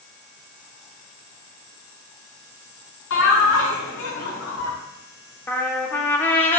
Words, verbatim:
(no speech)